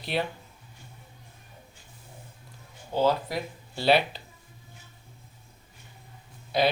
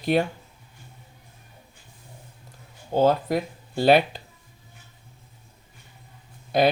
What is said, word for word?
किया और फिर लेट